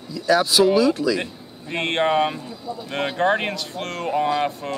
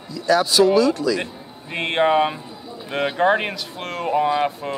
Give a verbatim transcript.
Absolutely. So the the, um, the Guardians flew off of